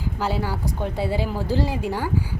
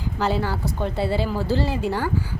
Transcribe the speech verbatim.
ಮಾಲೆನ ಹಾಕಿಸ್ಕೊಳ್ತಾ ಇದ್ದಾರೆ. ಮೊದಲನೇ ದಿನ